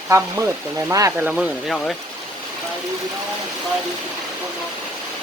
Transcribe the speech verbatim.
ค่ำมืดจนได้มาแต่ละมื้อพี่น้องเอ้ยไปดีพี่น้องไปดีทุกคน